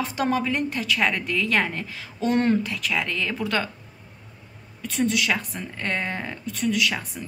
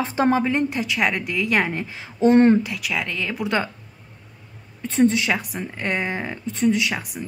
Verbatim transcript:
avtomobilin təkəridir, yəni onun təkəri. Burada üçüncü şəxsin, e, üçüncü şəxsin